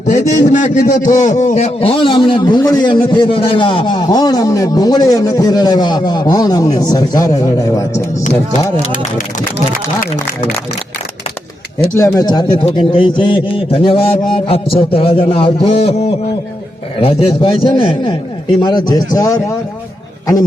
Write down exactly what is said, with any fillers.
તેથી જ મેં કીધું હતું કે કોણ અમને ડુંગળીએ નથી રડાવ્યા, કોણ અમને ડુંગળીએ નથી રડાવ્યા, કોણ અમને સરકારે રડાવ્યા છે, સરકારે રડાવ્યા છે, સરકારે રડાવ્યા છે. એટલે અમે છાતી ઠોકીને કહી છીએ ધન્યવાદ. આપ સૌ તળાજાના આવજો. રાજેશભાઈ છે ને એ મારા જેસર અને